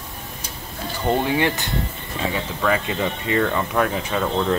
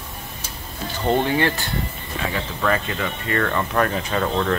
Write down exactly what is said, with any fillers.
He's holding it. I got the bracket up here. I'm probably gonna try to order